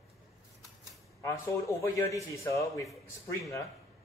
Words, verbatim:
Uh, so over here, this is uh, with spring. Uh,